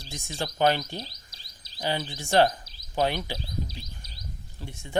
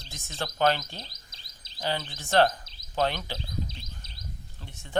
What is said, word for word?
this is the point A and it is a point B. This is the